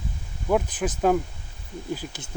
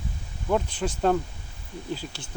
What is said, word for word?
порт щось там, і якісь